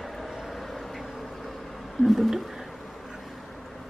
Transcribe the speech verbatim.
എന്നിട്ട്